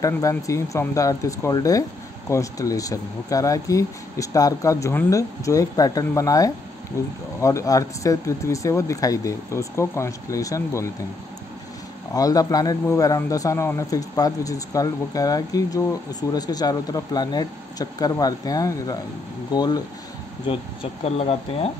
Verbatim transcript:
when seen from the earth is called a constellation। वो कह रहा है कि स्टार का झुंड जो एक पैटर्न बनाए और अर्थ से पृथ्वी से वो दिखाई दे तो उसको कॉन्स्टलेशन बोलते हैं। All the planet move around the sun on a fixed path which is called. वो कह रहा है कि जो सूरज के चारों तरफ प्लैनेट चक्कर मारते हैं, गोल जो चक्कर लगाते हैं